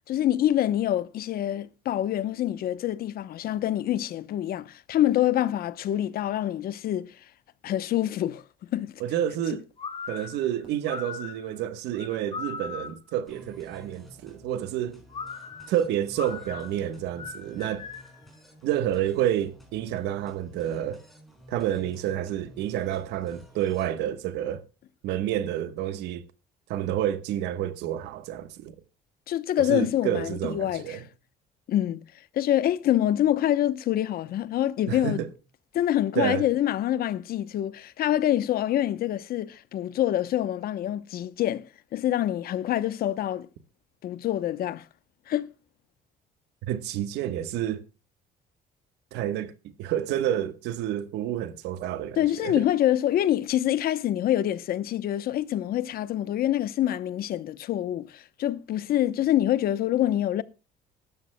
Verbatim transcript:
就是你 even 你有一些抱怨，或是你觉得这个地方好像跟你预期的不一样，他们都会办法处理到让你就是很舒服。我觉得是，可能是印象中是因为这是因为日本人特别特别爱面子，或者是特别重表面这样子。那任何人会影响到他们的他们的名声，还是影响到他们对外的这个门面的东西，他们都会尽量会做好这样子。就这个真的是我蛮意外的，嗯，就觉得哎，怎么这么快就处理好了，然后也没有真的很快，而且是马上就帮你寄出。他会跟你说哦，因为你这个是补做的，所以我们帮你用急件，就是让你很快就收到补做的这样。急件也是太那个，真的就是服务很周到的感觉。对，就是你会觉得说，因为你其实一开始你会有点生气，觉得说，哎，怎么会差这么多？因为那个是蛮明显的错误，就不是，就是你会觉得说，如果你有认